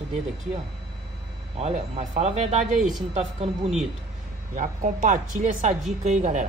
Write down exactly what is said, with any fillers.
O dedo aqui, ó. Olha, mas fala a verdade aí, se não tá ficando bonito. Já compartilha essa dica aí, galera.